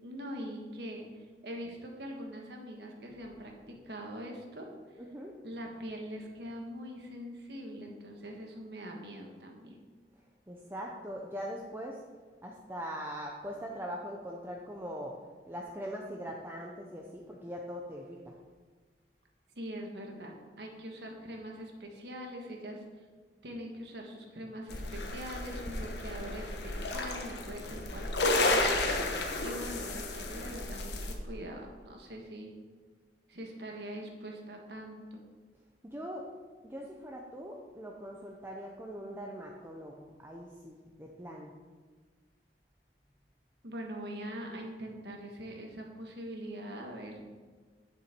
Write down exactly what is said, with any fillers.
No, y que he visto que algunas amigas que se han practicado esto, Ujú. la piel les queda muy sensible, entonces eso me da miedo también. Exacto, ya después hasta cuesta trabajo encontrar como las cremas hidratantes y así, porque ya todo te irrita. Sí, es verdad. Hay que usar cremas especiales, ellas tienen que usar sus cremas especiales, un bloqueador especial, no puede sentar fuera. Y bueno, hay que tener también mucho cuidado. No sé si, si estaría dispuesta a tanto. Yo, yo si fuera tú, lo consultaría con un dermatólogo, ahí sí, de plano. Bueno, voy a, a intentar ese, esa posibilidad, a ver.